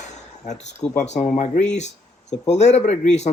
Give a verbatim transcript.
I have to scoop up some of my grease. So put a little bit of grease on